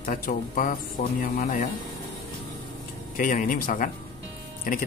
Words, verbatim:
Kita coba font yang mana ya? Oke, yang ini misalkan. Ini kita